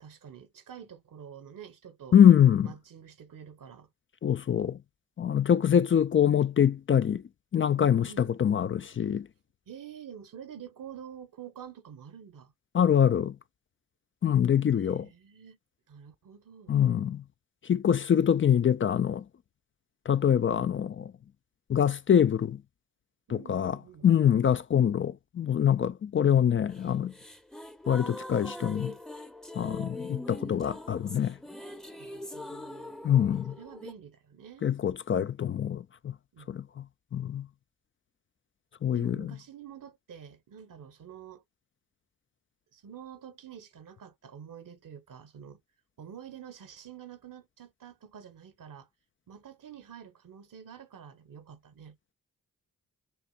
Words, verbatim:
確かに近いところのね、人うとマん。ッチングしてくれるから。そうそう。あの直接こう持って行ったり何回もしたこともあるし、えー、でもそれでレコード交換とかもあるんだ。あるある。うん、できるよ。へえ、なるほど。うん。引っ越しするときに出たあの、例えばあの、ガステーブルとか、うんうん。うん、ガスコンロ、なんかこれをね、あの、Like割と近い人にbrightあの言っ factory たことがある windows ね。where dreams are. うん。それは便利だよね。結構使えると思う、そそれは。うん、そうじゃあいう、昔に戻って、なんだろう、その、その時にしかなかった思い出というか、その思い出の写真がなくなっちゃったとかじゃないから、また手に入る可能性があるからでもよかったね。